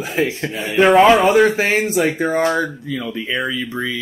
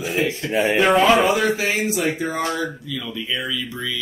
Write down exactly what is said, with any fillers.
Like, no, yeah, there are yeah. other things, like there are, you know, the air you breathe.